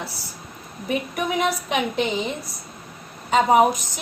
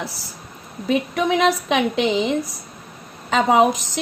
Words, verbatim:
Bituminous contains about